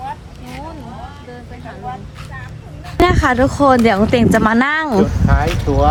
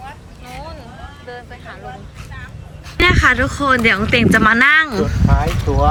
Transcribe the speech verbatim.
นู้นเดินไปหาลุงเนี่ยค่ะทุกคนเดี๋ยวเต่งจะมานั่งจุดขายตั๋ว